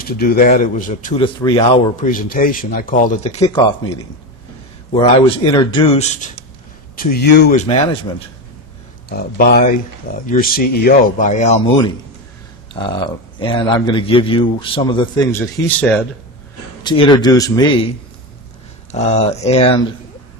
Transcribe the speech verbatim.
to do that. It was a two to three hour presentation. I called it the kickoff meeting, where I was introduced to you as management uh, by uh, your C E O, by Al Mooney. Uh, and I'm going to give you some of the things that he said to introduce me, uh, and